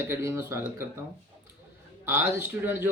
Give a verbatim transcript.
Academy में स्वागत करता हूं। आज स्टूडेंट जो